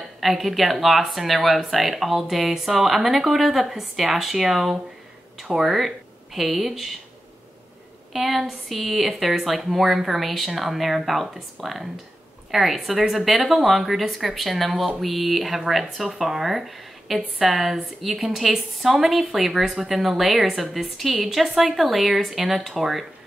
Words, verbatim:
I could get lost in their website all day. So I'm gonna go to the pistachio tort page and see if there's like more information on there about this blend. All right, so there's a bit of a longer description than what we have read so far. It says, you can taste so many flavors within the layers of this tea, just like the layers in a tort.